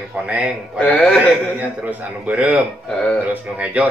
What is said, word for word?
koneng warna konengnya terus anu beureum terus nu hejo